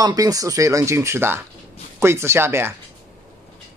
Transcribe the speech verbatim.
王秉四岁能进去的，柜子下边。